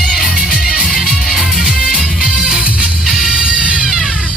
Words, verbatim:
(no speech)